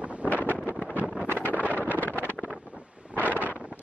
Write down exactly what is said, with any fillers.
(no speech)